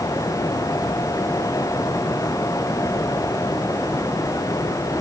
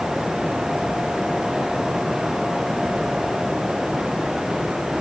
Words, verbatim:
(no speech)